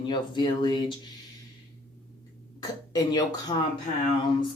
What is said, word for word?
in your village, in your compounds,